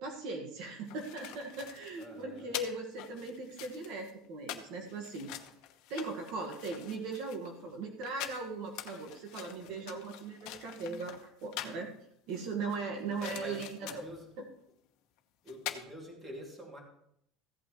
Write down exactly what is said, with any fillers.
paciência. Porque você também tem que ser direto com eles, né? Você fala assim, tem Coca-Cola? Tem. Me veja uma, por favor. Me traga uma, por favor. Você fala, me veja uma, te me veja café, a Coca, né? Isso não é, não é lei da... Meus interesses são mais